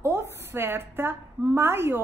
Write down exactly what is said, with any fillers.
oferta maior